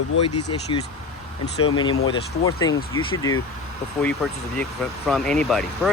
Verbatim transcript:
Avoid these issues and so many more. There's four things you should do before you purchase a vehicle from anybody. First,